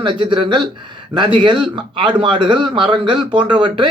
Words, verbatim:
நட்சத்திரங்கள், நதிகள், ஆடு மாடுகள், மரங்கள் போன்றவற்றை